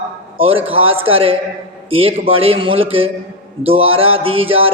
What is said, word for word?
और ख़ासकर एक बड़े मुल्क द्वारा दी जा